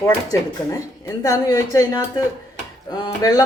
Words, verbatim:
ഉടച്ചെടുക്കണേ. എന്താണെന്ന് ചോദിച്ചാൽ അതിനകത്ത് വെള്ളം